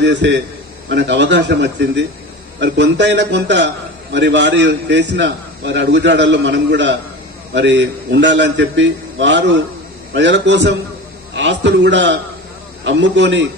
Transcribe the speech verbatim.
చేసే మనకు అవకాశం వచ్చింది. మరి కొంతైనా కొంత మరి వారు చేసిన వారి అడుగుజాడల్లో మనం కూడా మరి ఉండాలని చెప్పి వారు ప్రజల కోసం ఆస్తులు కూడా అమ్ముకొని